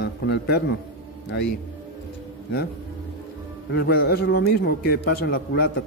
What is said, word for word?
con el perno, ahí, ¿ya? Entonces, bueno, eso es lo mismo que pasa en la culata.